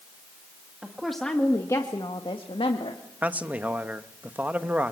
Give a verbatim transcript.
Of course, I'm only guessing all this, remember. Constantly, however, the thought of Narada